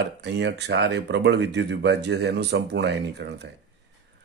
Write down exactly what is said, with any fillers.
અહીંયા ક્ષાર એ પ્રબળ વિદ્યુત વિભાજ્ય છે, એનું સંપૂર્ણ આયનીકરણ થાય.